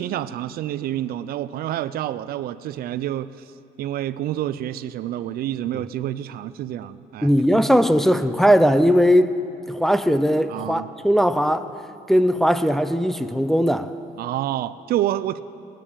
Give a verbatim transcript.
挺想尝试那些运动，但我朋友还有叫我，但我之前就因为工作学习什么的，我就一直没有机会去尝试这样。哎、你要上手是很快的，因为滑雪的滑、啊、冲浪滑跟滑雪还是异曲同工的。哦，就我我